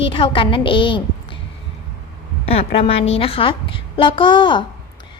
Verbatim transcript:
ที่เท่ากันนั่นเองอ่าประมาณนี้นะคะแล้วก็